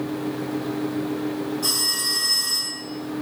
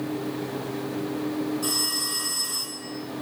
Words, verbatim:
(no speech)